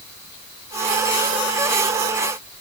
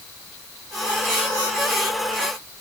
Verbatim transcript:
(no speech)